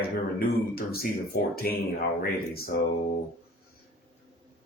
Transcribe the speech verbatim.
has been renewed through season fourteen already, so